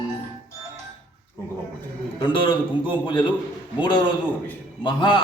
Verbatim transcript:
రెండో రోజు కుంకుమ పూజలు, మూడో రోజు మహా